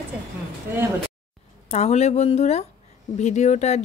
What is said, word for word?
তাহলে বন্ধুরা ভিডিওটা